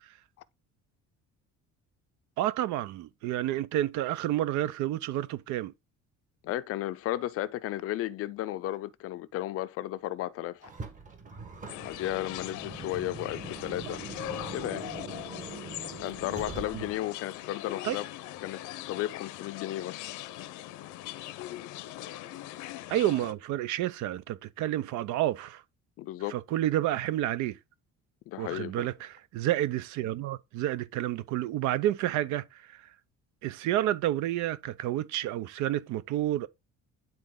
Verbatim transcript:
اه طبعا، يعني انت انت اخر مره غيرت الوتش غيرته بكام؟ ايوه، كان الفردة ساعتها كانت غليت جدا وضربت، كانوا بيتكلموا بقى الفردة في أربعة آلاف. بعديها لما نزلت شوية بقت بتلاتة كده يعني. كانت أربعة آلاف جنيه، وكانت الفردة طيب. لوحدها كانت طبيعي بخمسمية جنيه بس. ايوه، ما فرق شاسع، انت بتتكلم في اضعاف. بالظبط. فكل ده بقى حمل عليه، ده حقيقي واخد فعلا. بالك؟ زائد الصيانات، زائد الكلام ده كله. وبعدين في حاجه، الصيانه الدوريه ككاوتش او صيانه موتور